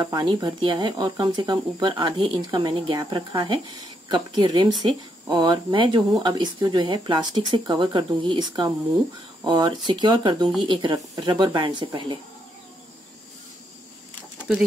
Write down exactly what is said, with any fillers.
पानी भर दिया है और कम से कम ऊपर आधे इंच का मैंने गैप रखा है कप के रिम से। और मैं जो हूँ अब इसको जो है प्लास्टिक से कवर कर दूंगी इसका मुंह और सिक्योर कर दूंगी एक रबर बैंड से पहले।